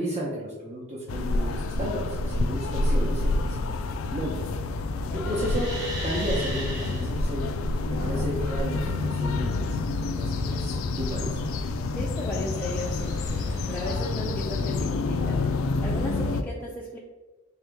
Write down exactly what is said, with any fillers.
Revisan que los productos cumplen los estándares sin inspecciones y no. El proceso cambia según la inspección a través de crear Existe varios de ellos. A través de otras piezas que se utilizan. Algunas etiquetas explican